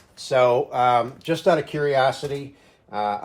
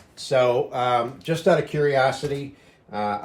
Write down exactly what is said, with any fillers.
So um, just out of curiosity, uh,